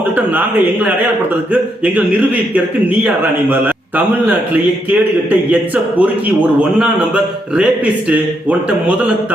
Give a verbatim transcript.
நாங்க எங்களை அடையாளப்படுத்துறதுக்கு எங்களை நிரூபிக்கிறதுக்கு நீ யாரா? நீ மேல தமிழ்நாட்டிலேயே கேடு கட்ட எச்ச பொறுக்கி ஒரு ஒன்னா நம்பர் ரேபிஸ்ட் உன்கிட்ட முதல்ல